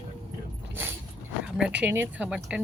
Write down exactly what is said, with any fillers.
আমরা ট্রেনের খাবারটা